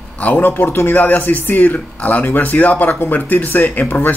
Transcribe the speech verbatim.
a una oportunidad de asistir a la universidad para convertirse en profesor